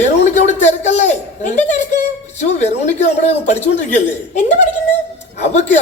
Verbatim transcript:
Veronica അവിടെ തിരക്കല്ലേ? Veronica അവിടെ പഠിച്ചുകൊണ്ടിരിക്കല്ലേ? അവക്ക്